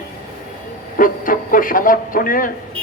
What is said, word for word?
প্রত্যক্ষ সমর্থনে